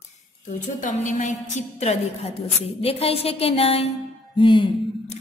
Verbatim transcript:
તો જો તમને માં એક ચિત્ર દેખાતું હશે, દેખાય છે કે નહીં? હમ